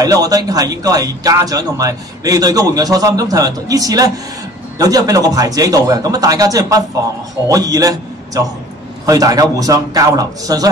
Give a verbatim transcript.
係咧，我覺得應該係應該係家長同埋你哋對嗰個玩具初心。咁同埋呢次咧，有啲人俾落個牌子喺度嘅，咁啊大家即係不妨可以咧就去大家互相交流，純粹。